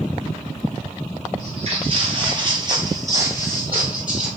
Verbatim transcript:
(no speech)